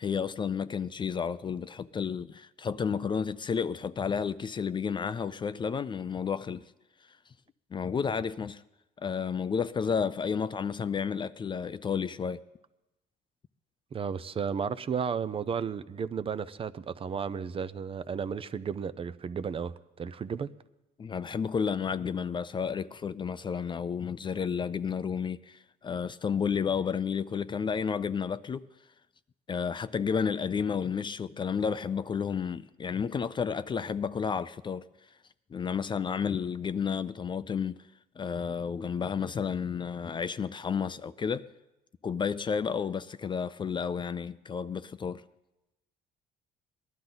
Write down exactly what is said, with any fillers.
هي اصلا ماكن تشيز على طول، بتحط ال... تحط المكرونه تتسلق وتحط عليها الكيس اللي بيجي معاها وشويه لبن والموضوع خلص. موجوده عادي في مصر. آه، موجوده في كذا، في اي مطعم مثلا بيعمل اكل ايطالي شويه. اه بس ما اعرفش بقى موضوع الجبنه بقى نفسها تبقى طعمها عامل ازاي، عشان انا انا ماليش في الجبنه، في الجبن قوي. تعرف في الجبن؟ انا بحب كل انواع الجبن بقى، سواء ريكفورد مثلا او موتزاريلا، جبنه رومي، آه، اسطنبولي بقى وبراميلي، كل الكلام ده اي نوع جبنه باكله. آه، حتى الجبن القديمه والمش والكلام ده بحب اكلهم، يعني ممكن اكتر اكله احب اكلها على الفطار. ان انا مثلا اعمل جبنه بطماطم، آه، وجنبها مثلا آه، عيش متحمص او كده، كوبايه شاي بقى وبس كده، فل قوي يعني كوجبه فطار.